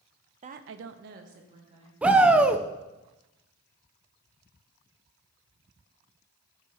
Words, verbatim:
That I don't know, said Blengar.